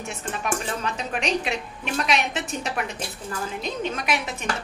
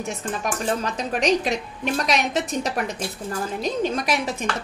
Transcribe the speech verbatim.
చేసుకున్న పప్పులో మొత్తం కూడా ఇక్కడ నిమ్మకాయ అంతా చింతపండు తీసుకున్నామని నిమ్మకాయ అంతా చింత